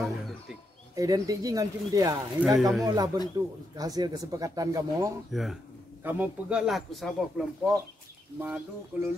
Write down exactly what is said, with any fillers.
Identik. Identik dengan cuma dia. Hingga yeah, kamu yeah, lah yeah. bentuk hasil kesepakatan kamu. Yeah. Kamu pegaklah ke sebuah kelompok madu kelulu.